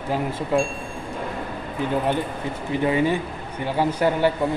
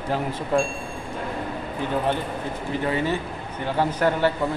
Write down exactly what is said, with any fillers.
Yang suka video kali video ini silakan share, like, komen.